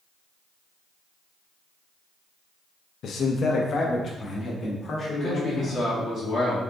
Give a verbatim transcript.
The synthetic fabrics plant had been The partially country he run saw was wild,